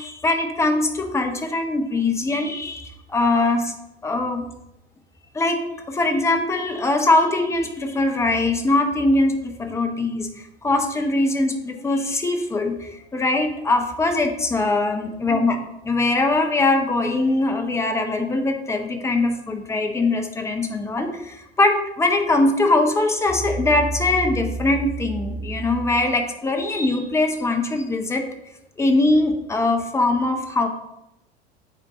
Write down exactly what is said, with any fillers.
When it comes to culture and region, uh, s- uh, like for example, uh, South Indians prefer rice, North Indians prefer rotis, coastal regions prefer seafood, right? Of course, it's uh, when, wherever we are going, uh, we are available with every kind of food, right, in restaurants and all. But when it comes to households, that's a, that's a different thing, you know. While exploring a new place, one should visit any uh, form of how